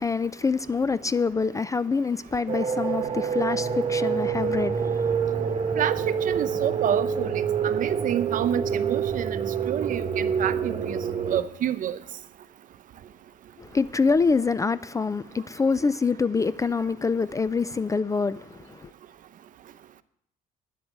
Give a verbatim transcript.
and it feels more achievable. I have been inspired by some of the flash fiction I have read. Flash fiction is so powerful. It's amazing how much emotion and story you can pack into a s- a few words. It really is an art form. It forces you to be economical with every single word.